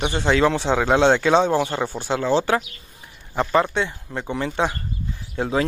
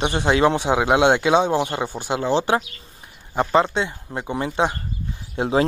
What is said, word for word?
Entonces ahí vamos a arreglarla de aquel lado y vamos a reforzar la otra. Aparte me comenta el dueño